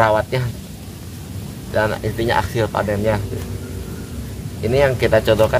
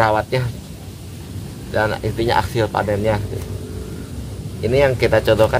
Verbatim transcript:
rawatnya dan intinya hasil panennya. Ini yang kita contohkan